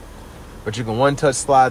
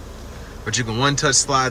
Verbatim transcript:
But you can one touch slide